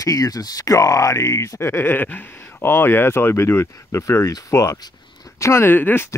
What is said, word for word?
tears and Scotties. Oh yeah, that's all I've been doing. Nefarious fucks. Trying to, this